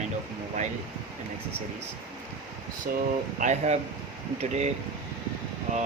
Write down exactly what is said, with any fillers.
kind of mobile and accessories. So I have today uh,